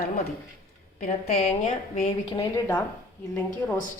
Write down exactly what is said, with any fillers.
മതി. പിന്നെ തേങ്ങ വേവിക്കണേലിടാം, ഇല്ലെങ്കിൽ റോസ്റ്റ്